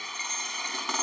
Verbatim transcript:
(no speech)